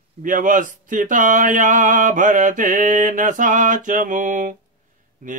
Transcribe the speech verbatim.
व्यवस्थिताया भरतेन सा च मु